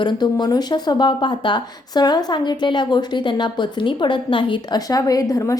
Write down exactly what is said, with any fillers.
परंतु मनुष्य स्वभाव पाहता सरळ सांगितलेल्या गोष्टी त्यांना पचनी पडत नाहीत. अशा वेळी धर्म